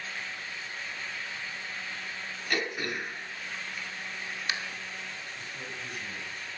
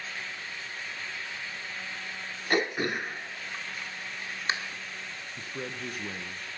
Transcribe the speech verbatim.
Fred Disney.